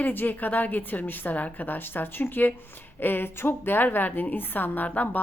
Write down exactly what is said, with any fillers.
dereceye kadar getirmişler arkadaşlar. Çünkü e, çok değer verdiğin insanlardan